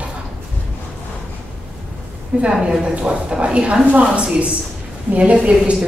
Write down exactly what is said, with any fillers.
Hyvää mieltä tuottava. Ihan vaan siis mielen virkistys.